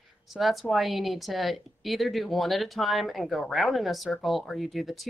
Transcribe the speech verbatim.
So that's why you need to either do one at a time and go around in a circle, or you do the two